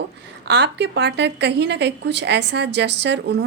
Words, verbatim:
आपके पार्टनर कहीं ना कहीं कुछ ऐसा जेस्चर उन्होंने